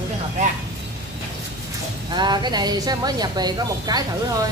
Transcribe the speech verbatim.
cái hộp ra. À, cái này sếp mới nhập về có một cái thử thôi.